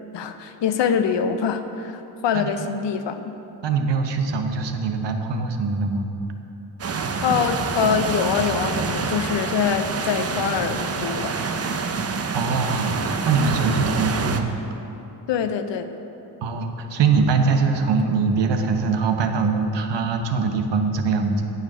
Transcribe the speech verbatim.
也算是旅游吧，换那你了个新地方。那你没有去找就是你的男朋友什么的吗？哦，呃，有啊有啊，就是现在在一块儿住的。哦，那你们属于是同居吗？对对对。哦，所以你搬家就是从你别的城市，然后搬到他住的地方这个样子。